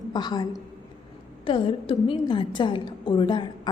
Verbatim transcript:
पाहाल तर तुम्ही नाचाल, ओरडाल